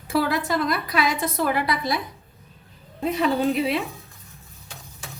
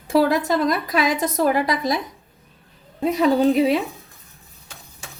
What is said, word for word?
थोडासा बघा खायचा सोडा टाकलाय आणि हलवून घेऊया.